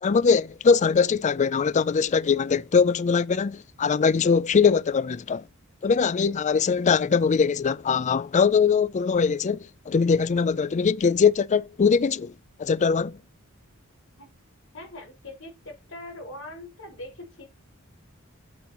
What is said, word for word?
তার মধ্যে একটু সার্কাস্টিক থাকবে, না হলে তো আমাদের সেটা কি মানে দেখতেও পছন্দ লাগবে না, আর আমরা কিছু ফিলও করতে পারবো না এতটা। তবে না আমি রিসেন্ট আরেকটা মুভি দেখেছিলাম, আহ, ওটাও তো তো পুরনো হয়ে গেছে, তুমি দেখেছো না বলতে পারো। তুমি কি কেজিএফ চ্যাপ্টার টু দেখেছো, চ্যাপ্টার ওয়ান? হ্যাঁ হ্যাঁ, কেজিএফ চ্যাপ্টার ওয়ানটা দেখেছি।